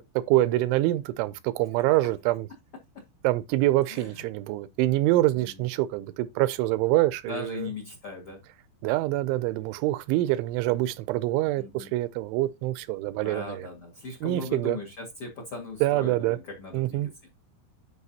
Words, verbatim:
такой адреналин, ты там в таком мараже, там там тебе вообще ничего не будет. Ты не мерзнешь, ничего, как бы ты про все забываешь Даже и и не мечтаю, да? да-да-да-да, и думаешь: "Ох, ветер, меня же обычно продувает Мгм. после этого, вот, ну все, заболел, наверное". Да-да-да. Слишком много Нифига. думаешь, сейчас тебе пацаны устроят, Да-да-да. как надо Мгм. двигаться.